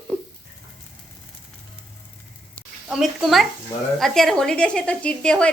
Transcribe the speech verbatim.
અમિત કુમાર અત્યારે હોલિડે છે તો ચીટ ડે હોય